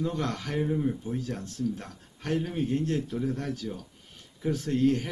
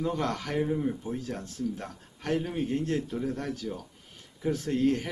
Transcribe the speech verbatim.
노가 하이룸이 보이지 않습니다. 하이룸이 굉장히 뚜렷하죠. 그래서 이